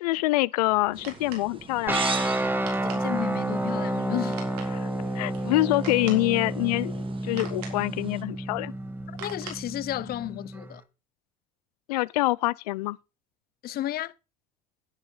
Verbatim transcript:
四是那个是建模很漂亮，建模也没多漂亮。不是说可以捏捏，就是五官给捏的很漂亮。那个是其实是要装模组的。要要花钱吗？什么呀？